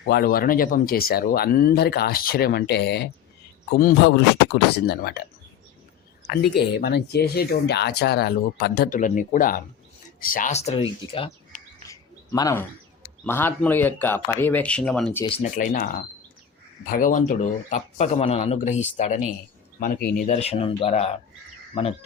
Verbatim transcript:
వాళ్ళు వరుణ జపం చేశారు. అందరికి ఆశ్చర్యం అంటే కుంభవృష్టి కురిసిందనమాట. అందుకే మనం చేసేటువంటి ఆచారాలు పద్ధతులన్నీ కూడా శాస్త్రరీతిగా మనం మహాత్ముల యొక్క పర్యవేక్షణలో మనం చేసినట్లయినా భగవంతుడు తప్పక మనం అనుగ్రహిస్తాడని మనకి ఈ నిదర్శనం ద్వారా మనం